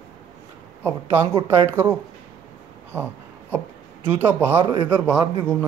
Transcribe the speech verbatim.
अब टांग को टाइट करो। हाँ, अब जूता बाहर इधर बाहर नहीं घूमना